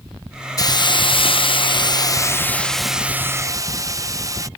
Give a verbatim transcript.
(no speech)